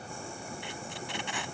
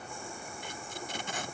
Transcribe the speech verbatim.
(no speech)